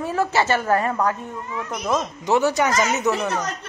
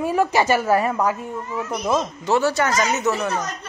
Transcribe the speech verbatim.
ये लोग क्या चल रहे हैं, बाकी तो दो दो दो चांस चल ली दोनों ने।